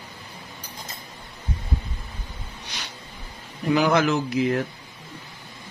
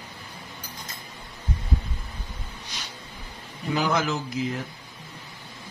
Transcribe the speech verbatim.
Yung mga kalugit.